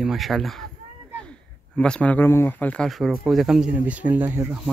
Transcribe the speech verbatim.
माशाल्लाह। बस मला करो मग फल कार शुरू को ځکه چې بسم الله الرحمن